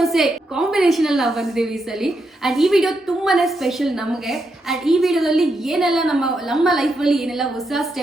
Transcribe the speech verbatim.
Combination ಅಲ್ಲಿ ನಾವು ಬಂದಿದ್ದೀವಿ ಈ ಸಲ. ಅಂಡ್ ಈ ವಿಡಿಯೋ ತುಂಬಾನೇ ಸ್ಪೆಷಲ್ ನಮಗೆ. ಅಂಡ್ ಈ ವಿಡಿಯೋದಲ್ಲಿ ಏನೆಲ್ಲ ನಮ್ಮ ನಮ್ಮ ಲೈಫ್ ಅಲ್ಲಿ ಏನೆಲ್ಲ ಹೊಸ ಸ್ಟೆಪ್